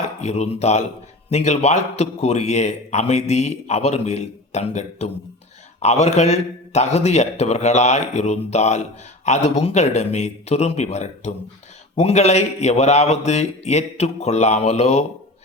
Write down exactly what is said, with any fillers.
இருந்தால் நீங்கள் வாழ்த்து கூறிய அமைதி அவர் மேல் தங்கட்டும். அவர்கள் தகுதியற்றவர்களாய் இருந்தால் அது உங்களிடமே திரும்பி வரட்டும். உங்களை எவராவது ஏற்றுக்கொள்ளாமலோ